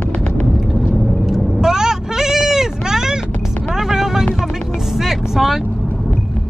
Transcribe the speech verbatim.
Oh, please, man. My rail man, you're gonna make me sick, son.